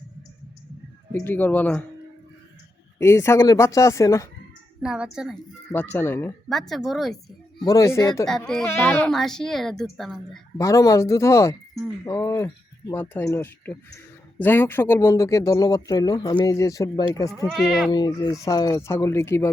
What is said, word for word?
বিক্রি করবা না? এই ছাগলের বাচ্চা আছে না? না বাচ্চা নাই। বাচ্চা নাই না? বাচ্চা বড় হইছে। বড় হইছে তাতে বারো মাসই এর দুধ পাওয়া যায়। বারো মাস দুধ হয়? ও মাথায় নষ্ট। যাই হোক সকল বন্ধুকে ধন্যবাদ রইল। আমি এই যে ছোট ভাইয়ের কাছ থেকে আমি যে ছাগলটি কিভাবে